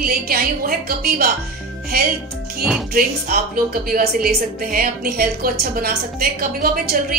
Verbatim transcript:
लेके आई वो है कपिवा हेल्थ की ड्रिंक्स। आप लोग कपिवा से ले सकते हैं, अपनी हेल्थ को अच्छा बना सकते हैं। कपिवा पे चल रही